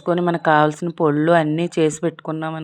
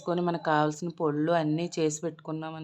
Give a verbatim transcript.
కొని మనకు కావాల్సిన పొళ్ళు అన్నీ చేసి పెట్టుకున్నాం